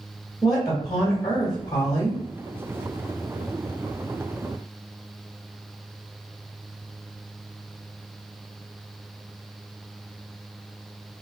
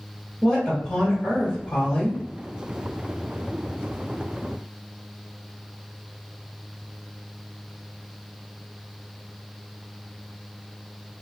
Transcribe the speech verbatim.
What upon earth, Polly?